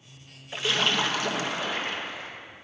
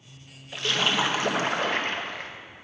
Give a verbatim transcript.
(no speech)